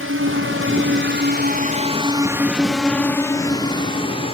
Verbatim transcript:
(no speech)